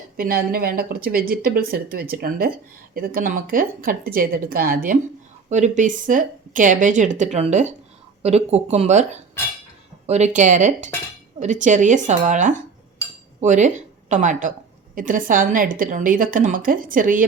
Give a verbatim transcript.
പിന്നെ അതിന് വേണ്ട കുറച്ച് വെജിറ്റബിൾസ് എടുത്ത് വെച്ചിട്ടുണ്ട്. ഇതൊക്കെ നമുക്ക് കട്ട് ചെയ്തെടുക്കാം. ആദ്യം ഒരു പീസ് ക്യാബേജ് എടുത്തിട്ടുണ്ട്, ഒരു കുക്കുംബർ, ഒരു ക്യാരറ്റ്, ഒരു ചെറിയ സവാള, ഒരു ടൊമാറ്റോ, ഇത്ര സാധനം എടുത്തിട്ടുണ്ട്. ഇതൊക്കെ നമുക്ക് ചെറിയ